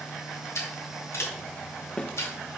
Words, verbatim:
(no speech)